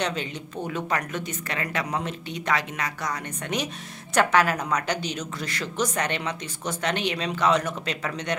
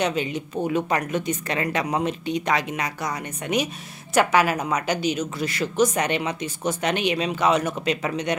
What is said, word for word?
వెళ్ళి పూలు పండ్లు తీసుకురండి అమ్మ మీరు టీ తాగినాక అనేసి అని చెప్పానన్నమాట ధీరు గృషుకు. సరే అమ్మ తీసుకొస్తాను, ఏమేమి కావాలని ఒక పేపర్ మీద